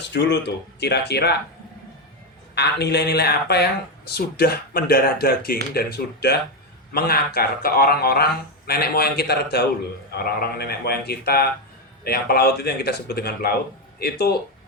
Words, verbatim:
dulu tuh kira-kira nilai-nilai apa yang sudah mendarah daging dan sudah mengakar ke orang-orang nenek moyang kita terdahulu, orang-orang nenek moyang kita yang pelaut itu yang kita sebut dengan pelaut itu